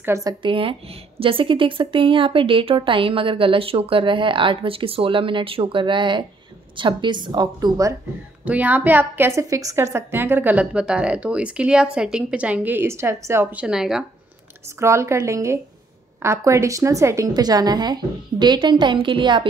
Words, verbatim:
कर सकते हैं। जैसे कि देख सकते हैं यहाँ पे डेट और टाइम अगर गलत शो कर रहा है, आठ बज के सोलह मिनट शो कर रहा है छब्बीस अक्टूबर, तो यहाँ पे आप कैसे फिक्स कर सकते हैं अगर गलत बता रहा है। तो इसके लिए आप सेटिंग पे जाएंगे, इस टाइप से ऑप्शन आएगा, स्क्रॉल कर लेंगे, आपको एडिशनल सेटिंग पे जाना है। डेट एंड टाइम के लिए आप